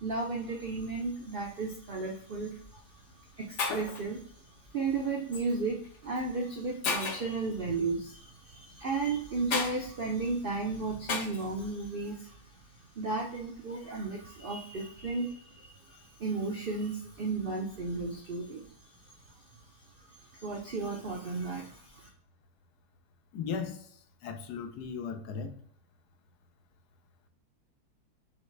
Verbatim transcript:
Love entertainment that is colorful, expressive, filled with music, and rich with cultural values. And enjoy spending time watching long movies that include a mix of different emotions in one single story. What's your thought on that? Yes, absolutely, you are correct.